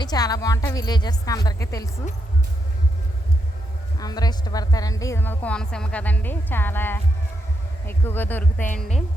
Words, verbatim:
చాలా బాగుంటాయి విలేజెస్కి అందరికీ తెలుసు, అందరూ ఇష్టపడతారండి. ఇది మాది కోనసీమ కదండి, చాలా ఎక్కువగా దొరుకుతాయండి.